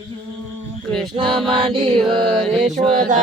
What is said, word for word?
कृष्ण मांडीवर यशोदा